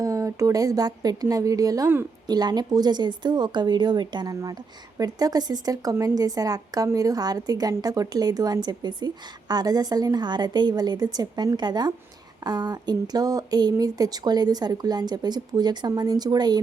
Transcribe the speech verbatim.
Two days back పెట్టిన వీడియోలో ఇలానే పూజ చేస్తూ ఒక వీడియో పెట్టాను అనమాట. పెడితే ఒక సిస్టర్ కామెంట్ చేశారు, అక్క మీరు హారతి గంట కొట్టలేదు అని చెప్పేసి. ఆ రోజు అసలు నేను హారతే ఇవ్వలేదు, చెప్పాను కదా ఇంట్లో ఏమీ తెచ్చుకోలేదు సరుకులు అని చెప్పేసి. పూజకు సంబంధించి కూడా ఏం